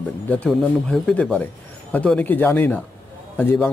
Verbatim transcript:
যাতে অন্যান্য ভাইও পেতে পারে। হয়তো অনেকে জানে না যে